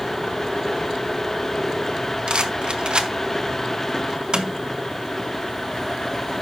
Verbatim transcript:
(no speech)